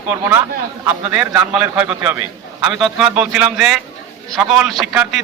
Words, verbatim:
করব না, আপনাদের জানমালের ক্ষয়ক্ষতি হবে। আমি তৎক্ষণাৎ বলছিলাম যে সকল শিক্ষার্থী